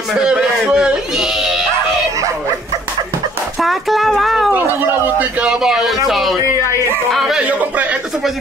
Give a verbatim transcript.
Está clavado. Una botica, vamos a ver, chavo. A ver, yo compré, esto se fue